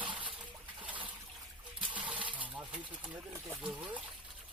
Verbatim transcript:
Masih itu punya dari T G W.